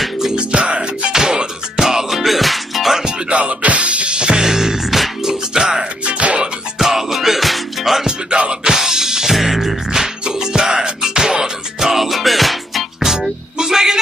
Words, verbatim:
nickels, dimes, quarters, dollar bills, hundred dollar bills, pennies, nickels, dimes, quarters, dollar bills, hundred dollar bills, pennies, nickels, dimes, quarters, dollar bills. Who's making